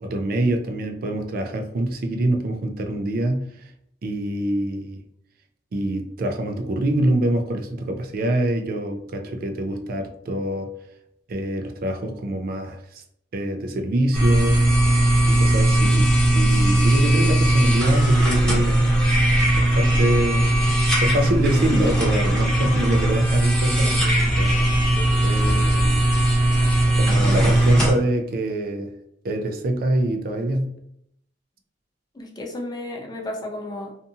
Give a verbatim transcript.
otros medios también podemos trabajar juntos si querés, nos podemos juntar un día y, y trabajamos en tu currículum, vemos cuáles son tus capacidades. Yo cacho que te gusta harto eh, los trabajos como más eh, de servicio y cosas así. Y yo creo que la personalidad, porque es parte, es fácil decirlo, pero no es fácil de trabajar en cosas. Como la confianza de que eres seca y te va a ir bien. Es que eso me, me pasa como